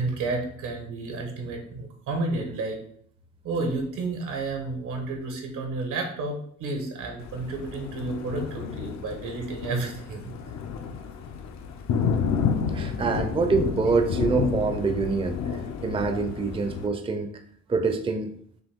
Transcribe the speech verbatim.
And cat can be ultimate comedian like, oh, you think I am wanted to sit on your laptop? Please, I am contributing to your productivity by deleting everything. And what if birds, you know, formed a union? Imagine pigeons posting, protesting